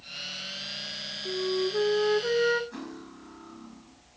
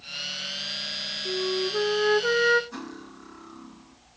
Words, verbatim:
(no speech)